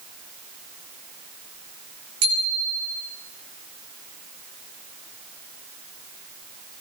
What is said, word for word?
(no speech)